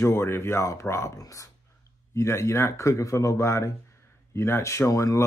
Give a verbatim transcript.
majority of y'all problems. You're not, you're not cooking for nobody. You're not showing love.